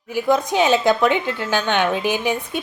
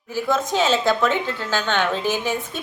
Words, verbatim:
ഇതിൽ കുറച്ച് ഏലക്കപ്പൊടി ഇട്ടിട്ടുണ്ടെന്നാ video skip